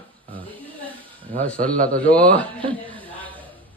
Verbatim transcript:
હા સલ્લા તો જો